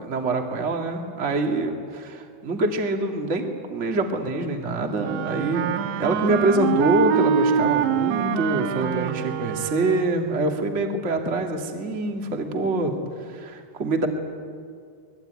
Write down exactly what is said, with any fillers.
namorar com ela, né? Aí nunca tinha ido nem comer japonês, nem nada. Aí ela que me apresentou, que ela gostava muito, falou pra gente conhecer. Aí eu fui meio com o pé atrás assim, falei, pô, comida